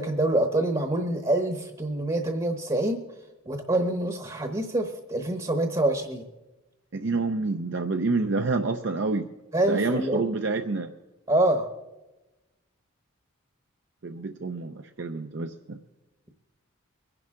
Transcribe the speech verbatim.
الدوري الإيطالي معمول من ألف وتمنمية تمانية وتسعين واتعمل منه نسخة حديثة في ألفين وتسعمية تسعة وعشرين. يا دين امي، ده بادئين من زمان اصلا قوي، ده ايام الحروب بتاعتنا. اه في بيت امه اشكال بنت وزن.